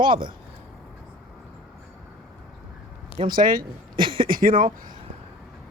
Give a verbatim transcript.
father. You know what I'm saying? You know,